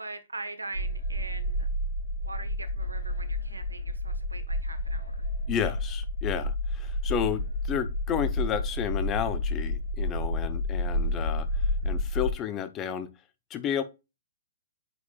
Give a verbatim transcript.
Put iodine in water you get from a river when you're camping, you're supposed to wait like half an hour. Yes, yeah. So they're going through that same analogy, you know, and and uh, and filtering that down to be able